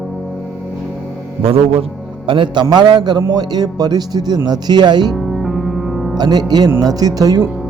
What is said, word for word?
બરોબર. અને તમારા ઘરમાં એ પરિસ્થિતિ નથી આવી અને એ નથી થયું